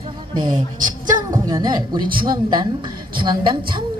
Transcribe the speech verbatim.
네, 식전 공연을 우리 중앙당, 중앙당 참